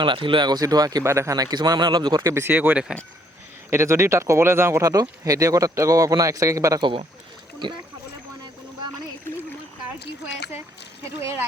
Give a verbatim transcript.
লাঠি লৈ আগচি ধোৱা কিবা দেখা নাই, কিছুমানে মানে অলপ জোখতকৈ বেছিয়ে কৈ দেখায়। এতিয়া যদি তাত ক'বলৈ যাওঁ কথাটো, সেইটো আকৌ তাত আকৌ আপোনাৰ এক্সট্ৰাকৈ কিবা এটা ক'ব।